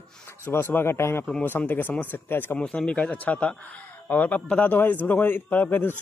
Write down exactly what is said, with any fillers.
सुबह सुबह का टाइम आप लोग मौसम देख के समझ सकते हैं। आज का मौसम भी अच्छा था। और अब बता दो भाई इस वीडियो को